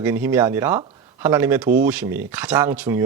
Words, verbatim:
힘이 아니라 하나님의 도우심이 가장 중요해요.